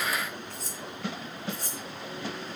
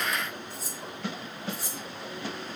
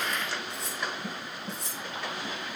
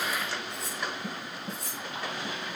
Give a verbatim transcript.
(no speech)